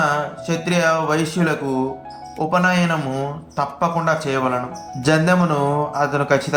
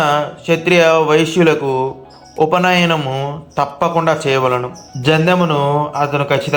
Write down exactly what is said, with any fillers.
క్షత్రియ వైశ్యులకు ఉపనయనము తప్పకుండా చేయవలను. జందమును అతను ఖచ్చితంగా